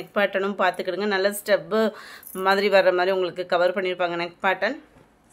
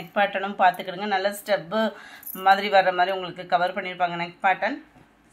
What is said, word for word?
Neck பேட்டர்னும் பார்த்துக்கிடுங்க. நல்ல step மாதிரி வர்ற மாதிரி உங்களுக்கு கவர் பண்ணியிருப்பாங்க நெக் பேட்டர்ன்.